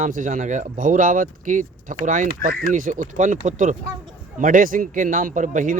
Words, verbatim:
नाम से जाना गया। भऊ रावत की ठकुराइन पत्नी से उत्पन्न पुत्र मढ़े सिंह के नाम पर बहिन